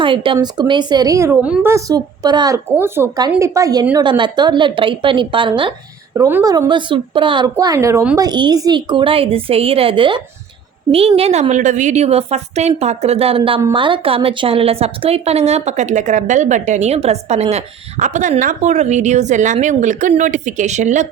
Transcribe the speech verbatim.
ஐட்டம்ஸ்க்குமே சரி ரொம்ப சூப்பராக இருக்கும். ஸோ கண்டிப்பாக என்னோடய மெத்தடில் ட்ரை பண்ணி பாருங்கள். ரொம்ப ரொம்ப சூப்பராக இருக்கும் அண்ட் ரொம்ப ஈஸி கூட இது செய்கிறது. நீங்கள் நம்மளோட வீடியோவை ஃபஸ்ட் டைம் பார்க்குறதா இருந்தால் மறக்காமல் சேனலை சப்ஸ்கிரைப் பண்ணுங்கள், பக்கத்தில் இருக்கிற பெல் பட்டனையும் ப்ரெஸ் பண்ணுங்கள். அப்போ தான் நான் போடுற வீடியோஸ் எல்லாமே உங்களுக்கு நோட்டிஃபிகேஷனில்